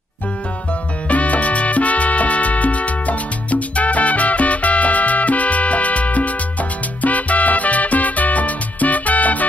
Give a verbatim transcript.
(no speech)